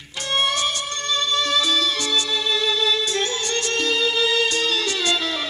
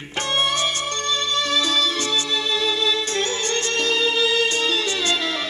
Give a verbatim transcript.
(no speech)